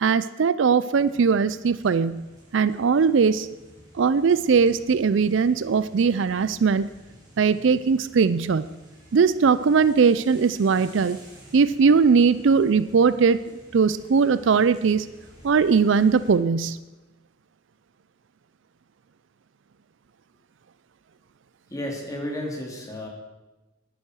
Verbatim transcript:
as that often fuels the fire and always always saves the evidence of the harassment by taking screenshot. This documentation is vital if you need to report it to school authorities or even the police. Yes, evidence is uh,